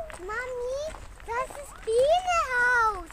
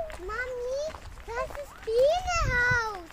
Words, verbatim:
Mami, das ist Bienenhaus.